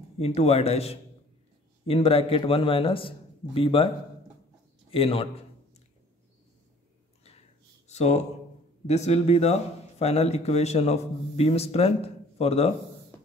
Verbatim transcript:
into y dash in bracket one minus b by a naught. So this will be the final equation of beam strength for the